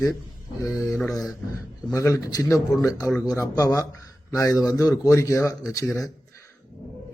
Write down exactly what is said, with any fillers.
என்னோட மகளுக்கு சின்ன பொண்ணு அவளுக்கு ஒரு அப்பாவா நான் இதை வந்து ஒரு கோரிக்கையாக வச்சுக்கிறேன்.